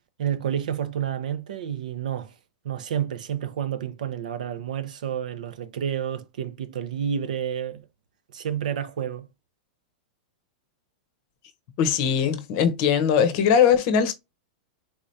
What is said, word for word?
en el colegio afortunadamente y no, no siempre, siempre jugando ping-pong en la hora de almuerzo, en los recreos, tiempito libre, siempre era juego. Pues sí, entiendo. Es que claro, al final